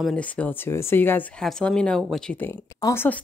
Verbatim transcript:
ominous feel to it. So you guys have to let me know what you think. Also,